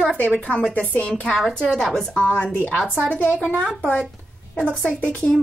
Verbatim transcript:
sure if they would come with the same character that was on the outside of the egg or not, but it looks like they came